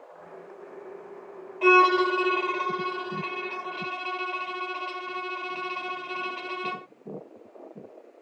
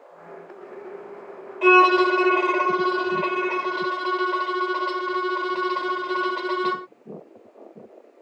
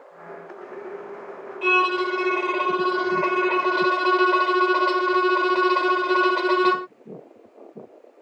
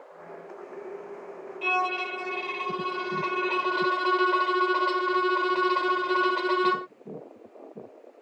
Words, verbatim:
(no speech)